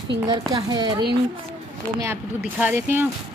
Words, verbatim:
Finger का है ring, वो मैं आपको दिखा देती हूँ।